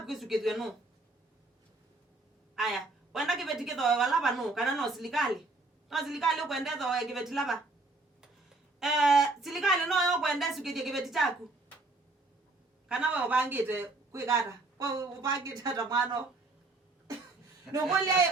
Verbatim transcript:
kwisuketu yenu. Aya, wenda kibeti kitho walaba no kana no silikali. No silikali ukwende tho kibeti laba. Eh, silikali no yo kwende suketu kibeti chaku. Kana we obangite kwigata. Kwa obangite tamano. No mole